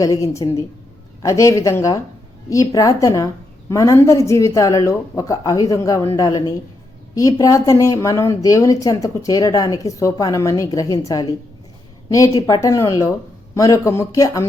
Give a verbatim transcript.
కలిగించింది. అదేవిధంగా ఈ ప్రార్థన మనందరి జీవితాలలో ఒక ఆయుధంగా ఉండాలని, ఈ ప్రార్థనే మనం దేవుని చెంతకు చేరడానికి సోపానమని గ్రహించాలి. నేటి పఠనంలో మరొక ముఖ్య